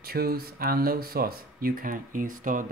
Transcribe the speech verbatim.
choose unload source, you can install